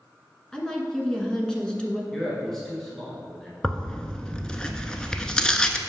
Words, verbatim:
I might give you a hunch as to what. Europe was too small for that.